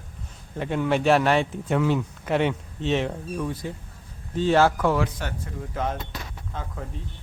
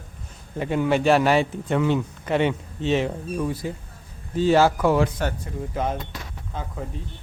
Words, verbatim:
લગ્નમાં જ્યાં નાહતી જમીન કરીને એ એવું છે દી આખો વરસાદ શરૂ હતો આજ આખો દી